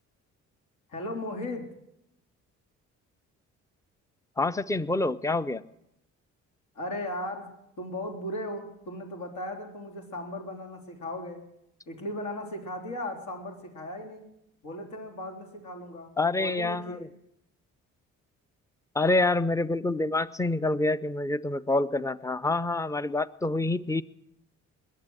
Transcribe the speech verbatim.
Hello मोहित। हाँ सचिन, बोलो क्या हो गया। अरे यार, तुम बहुत बुरे हो। तुमने तो बताया था तुम मुझे सांबर बनाना सिखाओगे। इडली बनाना सिखा दिया और सांबर सिखाया ही नहीं। बोले थे मैं बाद में सिखा लूंगा। अरे कॉल ही नहीं यार, किए। अरे यार मेरे बिल्कुल दिमाग से ही निकल गया कि मुझे तुम्हें कॉल करना था। हाँ हाँ, हमारी बात तो हुई ही थी।